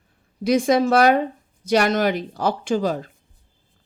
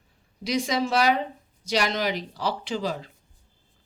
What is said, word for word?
December, January, October.